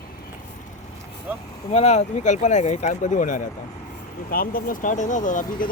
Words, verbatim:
तुम्हाला तुम्ही कल्पना आहे का हे काम कधी होणार आहे आता? ये काम तो अपना स्टार्ट है ना सर, अभी के